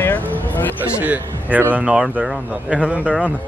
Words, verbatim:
Here than arm there on that. Here than there on that.